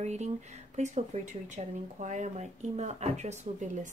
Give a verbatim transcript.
reading, please feel free to reach out and inquire. My email address will be listed